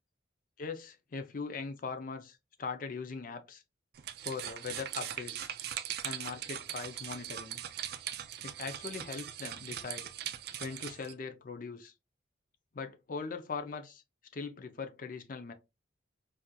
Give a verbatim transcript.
Yes, a few young farmers started using apps for weather updates and market price monitoring. It actually helps them decide when to sell their produce. But older farmers still prefer traditional methods.